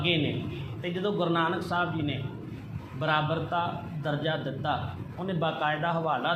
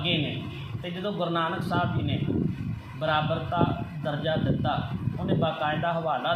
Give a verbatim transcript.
ਅੱਗੇ ਨੇ ਤੇ ਜਦੋਂ ਗੁਰੂ ਨਾਨਕ ਸਾਹਿਬ ਜੀ ਨੇ ਬਰਾਬਰ ਦਾ ਦਰਜਾ ਦਿੱਤਾ, ਉਹਨੇ ਬਾਕਾਇਦਾ ਹਵਾਲਾ